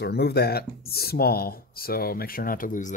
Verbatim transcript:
So remove that, small, so make sure not to lose that.